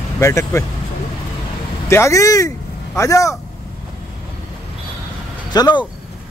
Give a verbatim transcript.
बैठक पे। त्यागी आजा, चलो।